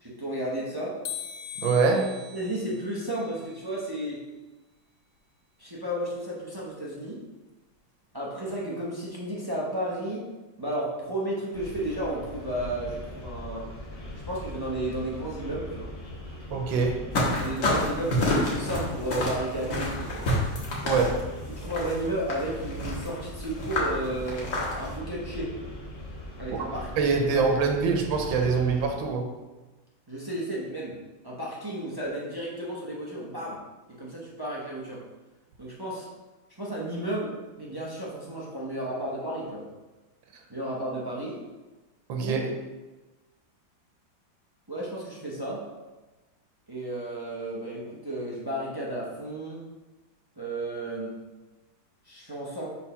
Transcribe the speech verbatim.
J'ai tout regardé de ça. Ouais. Les États-Unis, c'est plus simple parce que tu vois, c'est. Je sais pas, moi je trouve ça plus simple aux États-Unis. Après, c'est vrai que comme si tu me dis que c'est à Paris, bah alors, premier truc que je fais déjà, on trouve, bah, je trouve un. Je pense que dans les, dans les grands immeubles, tu vois. Ok. Les grands immeubles, c'est plus simple pour euh, barricader. Ouais. Je trouve un immeuble avec une sortie de secours euh, un peu cachée. Avec un parc. Et t'es en pleine ville, je pense qu'il y a des zombies partout. Hein. Je sais, je sais, même un parking où ça mène directement sur les voitures, bam! Et comme ça, tu pars avec la voiture. Donc je pense, je pense à un immeuble, mais bien sûr, forcément, je prends le meilleur appart de Paris. Quoi. Le meilleur appart de Paris. Ok. Ouais, je pense que je fais ça. Et euh, bah écoute, euh, je barricade à fond. Euh, je fais en sorte